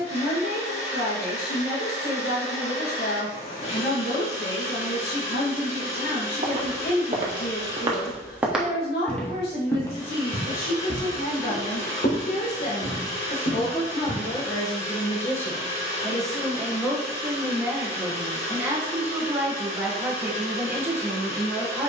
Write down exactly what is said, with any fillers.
Monday, Friday, she never stays out of her little cell, and on those days on which she comes into the town she does an infinite deal of good, for there is not a person who is diseased but she puts her hand on them and cures them, has overcome her urging to the magician, and assume a most friendly manner toward me, and asks me to oblige you by partaking of an entertainment in your apartment.